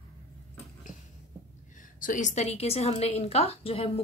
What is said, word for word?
सो इस तरीके से हमने इनका जो है